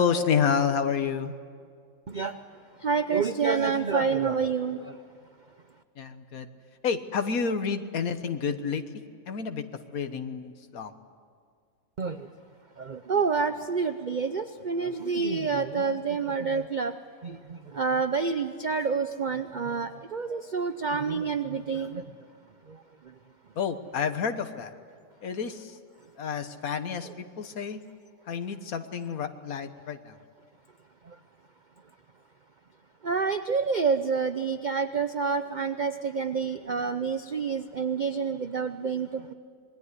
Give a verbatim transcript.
Hello, Snehal. How are you? Hi Christian, I'm fine. How are you? Yeah, I'm good. Hey, have you read anything good lately? I'm in a bit of reading slump. Oh, absolutely. I just finished the uh, Thursday Murder Club uh, by Richard Osman. Uh, it was just so charming and witty. Oh, I've heard of that. It is as funny as people say. I need something ri- light right now. Uh, it really is. Uh, the characters are fantastic and the uh, mystery is engaging without being too